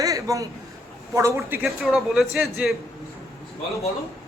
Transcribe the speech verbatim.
এবং পরবর্তী ক্ষেত্রে ওরা বলেছে যে বলো বলো